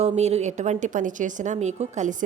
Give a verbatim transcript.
మీరు ఎటువంటి పని చేసినా మీకు కలిసి